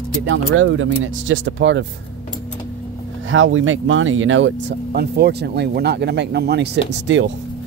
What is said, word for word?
get down the road. I mean, it's just a part of how we make money, you know. It's unfortunately, we're not going to make no money sitting still.